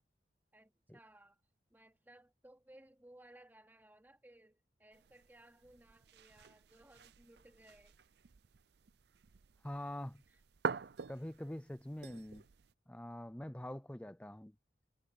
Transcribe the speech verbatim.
अच्छा, मतलब तो फिर वो वाला गाना गाओ ना फिर। ऐसा क्या गुनाह किया जो हम लुट गए। हाँ, कभी कभी सच में आ, मैं भावुक हो जाता हूँ।